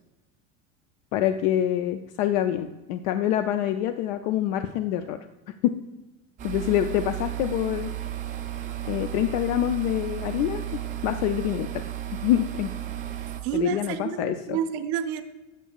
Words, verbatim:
para que salga bien. En cambio, la panadería te da como un margen de error. Entonces, si le, te pasaste por eh, treinta gramos de harina, va a salir quinientos. En realidad no pasa eso. Me han salido diez.